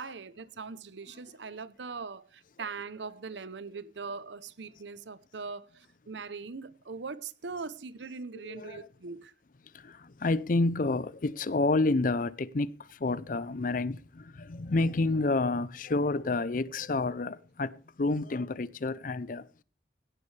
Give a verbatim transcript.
Hi, that sounds delicious. I love the tang of the lemon with the uh, sweetness of the meringue. Uh, What's the secret ingredient, do you think? I think uh, it's all in the technique for the meringue, making uh, sure the eggs are uh, at room temperature and uh,